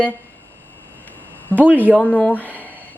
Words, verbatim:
bulionu